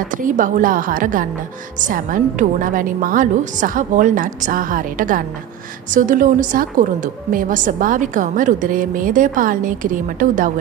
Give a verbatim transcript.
රාත්‍රී බහුල ආහාර ගන්න. සැමන්, ටූනා වැනි මාළු සහ වෝල්නට්ස් ආහාරයට ගන්න. සුදු ලුණු සහ කුරුඳු මේවා ස්වභාවිකවම රුධිරයේ මේදය පාලනය කිරීමට උදව්